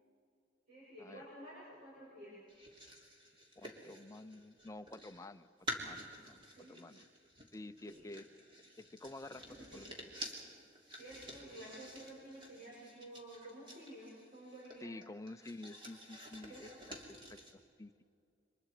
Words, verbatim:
Sì, sì, Dai, quattro mana su quattro fiere. quattro man... No, cuatro manos. cuatro manos, no, cuatro manos. Sí, sí, es que... Es que ¿cómo agarras cosas por los Sí, como un simio, sí, sí, sí, es perfecto, sí.